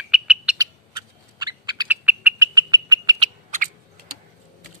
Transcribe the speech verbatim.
(no speech)